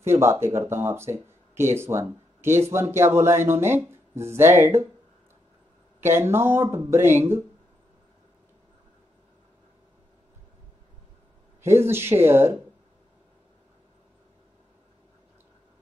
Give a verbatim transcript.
फिर बातें करता हूं आपसे। केस वन, केस वन क्या बोला इन्होंने, Z cannot bring his share